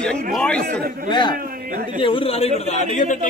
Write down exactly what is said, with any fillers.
Young boys. Yeah.